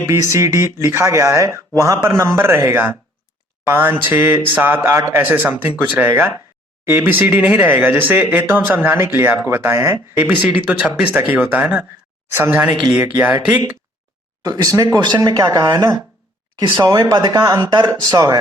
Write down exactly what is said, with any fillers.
B C D लिखा गया है वहां पर नंबर रहेगा, पाँच छः सात आठ ऐसे समथिंग कुछ रहेगा, ए बी सी डी नहीं रहेगा। जैसे ये तो हम समझाने के लिए आपको बताए हैं, ए बी सी डी तो छब्बीस तक ही होता है ना, समझाने के लिए किया है, ठीक। तो इसमें क्वेश्चन में क्या कहा है ना कि सौवें पद का अंतर सौ है।